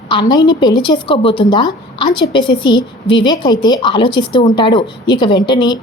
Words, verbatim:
అన్నయ్యని పెళ్లి చేసుకోబోతుందా అని చెప్పేసేసి వివేక్ అయితే ఆలోచిస్తూ ఉంటాడు. ఇక వెంటనే